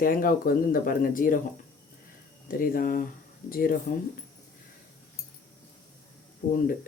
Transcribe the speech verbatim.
தேங்காவுக்கு வந்து இந்த பாருங்கள் ஜீரகம் தெரியுதா, ஜீரகம் பூண்டு